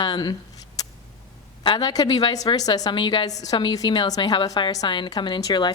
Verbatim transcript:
Um, and that could be vice versa. Some of you guys, some of you females may have a fire sign coming into your life